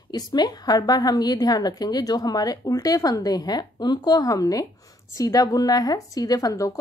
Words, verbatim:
इसमें हर बार हम ये ध्यान रखेंगे जो हमारे उल्टे फंदे हैं उनको हमने सीधा बुनना है, सीधे फंदों को